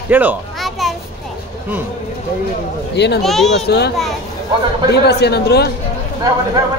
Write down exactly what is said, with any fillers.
ಹೇಳು ಹ್ಮ್ ಏನಂದ್ರು D boss D boss ಏನಂದ್ರು